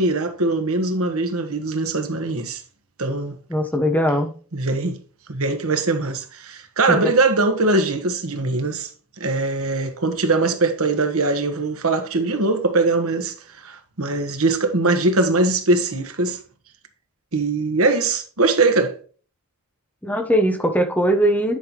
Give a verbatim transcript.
admirar pelo menos uma vez na vida os Lençóis Maranhenses. Então... Nossa, legal. Vem, vem que vai ser massa. Cara, brigadão pelas dicas de Minas. É, quando tiver mais perto aí da viagem, eu vou falar contigo de novo para pegar umas, umas, disca, umas dicas mais específicas. E é isso. Gostei, cara. Não, que isso. Qualquer coisa aí...